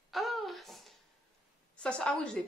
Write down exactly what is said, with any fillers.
Ah, ça, ça, ah oui, je l'ai